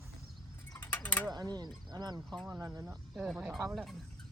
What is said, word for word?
เอออันนี้อันนั้นของอันนั้นเลยเนาะเออให้เขาแล้ว